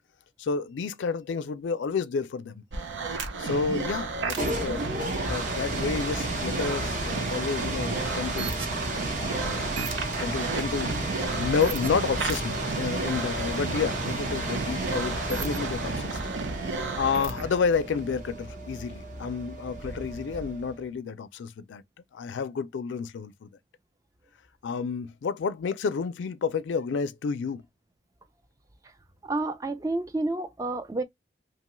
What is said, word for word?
So these kind of things would be always there for them. So yeah, I think uh, uh, that way, yes, letters always, you know, tend to tend to, tend to no, not obsess me uh, in that way, but yeah, it, it, it, it, I would definitely get obsessed. Uh, otherwise, I can bear clutter easily. I'm uh, clutter easily. I'm not really that obsessed with that. I have good tolerance level for that. Um, what what makes a room feel perfectly organized to you? Uh, I think, you know, uh, with